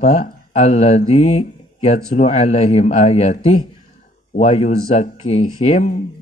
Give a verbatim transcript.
Fa alladzi yatslu alaihim ayatih wa yuzakkihim